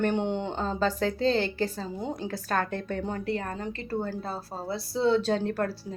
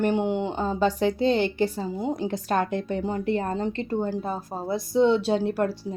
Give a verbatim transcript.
మేము బస్ అయితే ఎక్కేసాము, ఇంకా స్టార్ట్ అయిపోయాము. అంటే యానంకి two and half hours journey పడుతుంది.